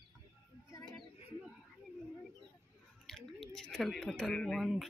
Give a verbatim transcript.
Chital Patal one.